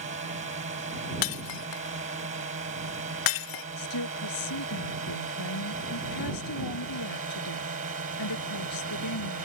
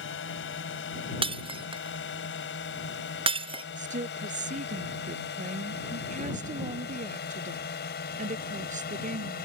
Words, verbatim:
Still preceding the quick plane, he passed along the afterdeck and across the gangway.